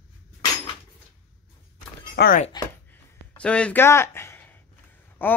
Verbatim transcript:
Alright, so we've got